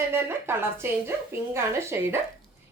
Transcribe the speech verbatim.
തന്നെ colour change, pink ആണ് shade.